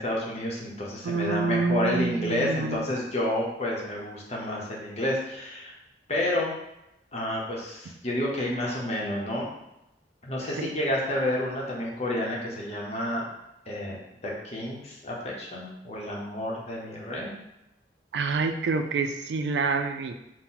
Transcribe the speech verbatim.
Estados Unidos, entonces se me da mejor el inglés, Mm. entonces yo, pues, me gusta más el inglés. Pero, ah, pues, yo digo que hay más o menos, ¿no? No sé si Sí. llegaste a ver una también coreana que se llama, eh, The King's Affection o El amor de mi rey. Ay, creo que sí la vi.